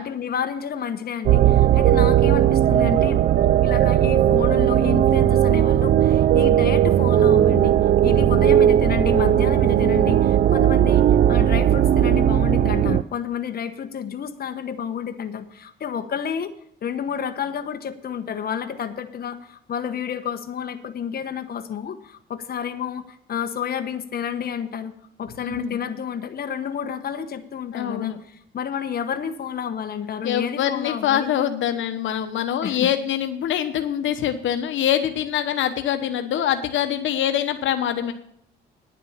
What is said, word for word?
ఇవి నివారించడం మంచిదే అండి. అయితే నాకేమనిపిస్తుంది అంటే, ఇలాగ ఈ ఫోనుల్లో ఇన్‌ఫ్లుయెన్సర్స్ అనేవాళ్ళు ఈ డయట్ ఫాలో అవ్వండి. ఇది ఉదయం ఇది తినండి, మధ్యాహ్నం ఇది తినండి. కొంతమంది ఆహ్, డ్రై ఫ్రూట్స్ తినండి బాగుండిద్దంటారు. కొంతమంది డ్రై ఫ్రూట్స్ జ్యూస్ తాగండి బాగుండిద్దంటారు. అంటే ఒకళ్ళే రెండు, మూడు రకాలుగా కూడా చెప్తూ ఉంటారు. వాళ్ళకి తగ్గట్టుగా వాళ్ళ వీడియో కోసమో, లేకపోతే ఇంకేదన్నా కోసమో ఒకసారేమో ఆహ్, సోయా బీన్స్ తినండి అంటారు. ఒకసారేమో తినొద్దు అంటారు. ఇలా రెండు, మూడు రకాలుగా చెప్తూ ఉంటారు గదా! అవును. మరి మనం ఎవరిని ఫాలో అవ్వాలంటారు? ఏది ఫాలో ఎవ్వరిని అవ్వాలి? ఫాలో అవ్వద్దనండి. మనం మనం ఏది నేనిప్పుడే ఇంతకు ముందే చెప్పాను. ఏది తిన్నా గాని అతిగా తినొద్దు. అతిగా తింటే ఏదైనా ప్రమాదమే.